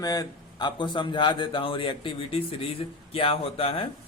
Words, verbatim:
मैं आपको समझा देता हूँ रिएक्टिविटी सीरीज क्या होता है।